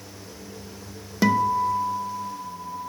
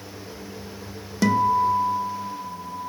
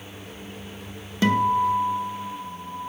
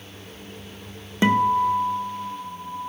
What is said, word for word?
(no speech)